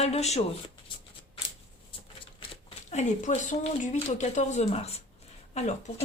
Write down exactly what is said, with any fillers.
de choses. Allez, Poisson, du huit au quatorze mars. Alors, pour